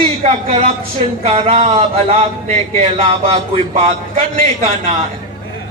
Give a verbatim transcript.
का करप्शन का राह अलाटने के अलावा कोई बात करने का ना है।